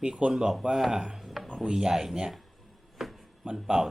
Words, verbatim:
มีคนบอกว่าคุยใหญ่เนี่ยมันเป่า